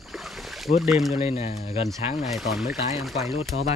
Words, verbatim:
Vớt đêm cho nên là gần sáng này còn mấy cái em quay lốt cho bác.